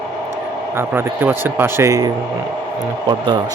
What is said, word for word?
আপনারা দেখতে পাচ্ছেন পাশেই উম পদ্মা